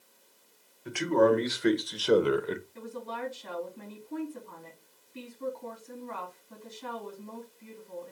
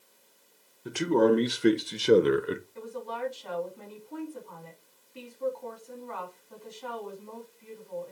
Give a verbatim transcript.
The two armies faced each other. It was a large shell with many points upon it. These were coarse and rough, but the shell was most beautiful